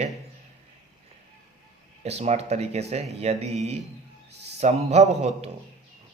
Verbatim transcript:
smart तरीके से, यदि संभव हो तो